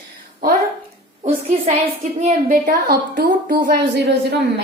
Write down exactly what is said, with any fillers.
और उसकी साइज कितनी है बेटा, up to to five zero zero